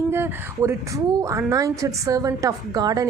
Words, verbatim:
நீங்கள் ஒரு true anointed servant of God